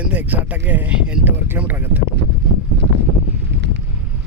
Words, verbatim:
ಇಂದ ಎಕ್ಸಾಕ್ಟಾಗಿ ಎಂಟೂವರೆ ಕಿಲೋಮೀಟ್ರ್ ಆಗುತ್ತೆ.